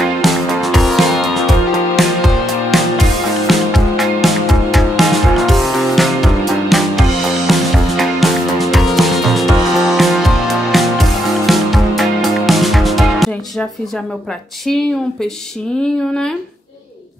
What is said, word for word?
Gente, já fiz já meu pratinho, um peixinho, né?